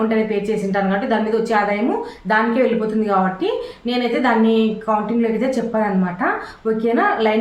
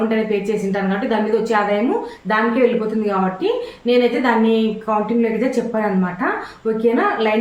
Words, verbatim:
Amount pay చేసి ఉంటాను కాబట్టి దాని మీద వచ్చే ఆదాయము దానికే వెళ్ళిపోతుంది కాబట్టి నేనైతే దాన్ని కౌంటింగ్లోకి అయితే చెప్పాను అనమాట. ఓకేనా. లైన్